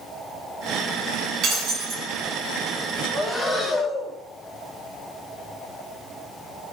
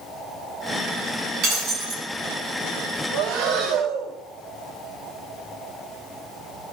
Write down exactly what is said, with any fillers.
(no speech)